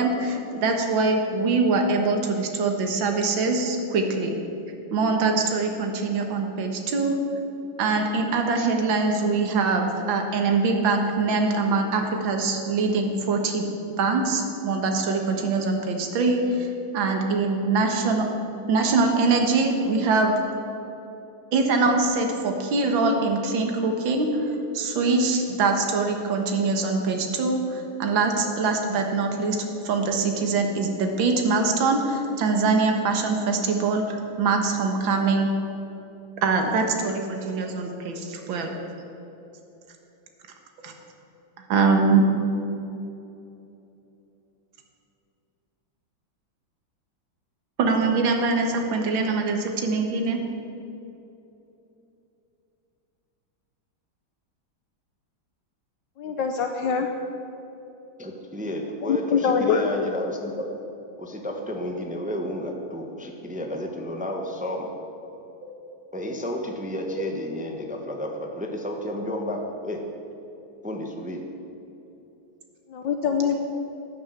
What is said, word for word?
That's why we were able to restore the services quickly. More on that story continue on page two. And in other headlines, we have uh, N M B Bank named among Africa's leading forty banks. More on that story continues on page three. And in national national energy, we have ethanol set for key role in clean cooking. Switch, that story continues on page two. And last, last but not least, from the Citizen is the Beat Milestone. Tanzania Fashion Festival marks homecoming. Uh, that story continues on page twelve. Um, kuna mwingine ambaye anaweza kuendelea na magazeti mengine? Windows up here. Shikilie, wewe tushikilie aje na usitafute mwingine, wewe unga tu shikilia gazeti ndio nao soma. Hii sauti tuiachieje iende ghafla ghafla? Tulete sauti ya mjomba. Eh, fundi subiri. Na wita mimi